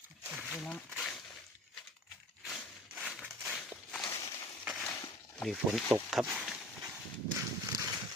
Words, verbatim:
นี่ฝนตกครับ